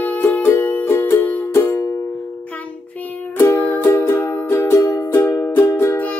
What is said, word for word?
(no speech)